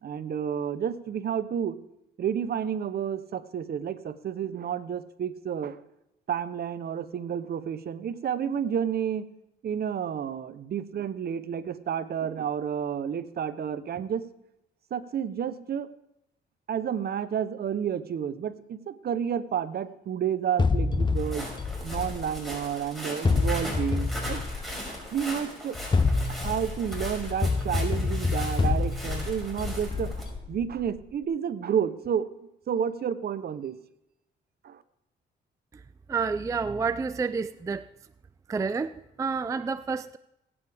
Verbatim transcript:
and uh, just we have to redefining our successes. Like success is not just fixed uh, timeline or a single profession. It's everyone journey in a different late, like a starter or a late starter can just success just uh, as a match as early achievers, but it's a career path that today's are flexible, non-linear and uh, involving. Like, we must have to learn that challenging di- direction is not just a weakness, it is a growth. So so what's your point on this? Uh, yeah, what you said is that's correct. Uh, at the first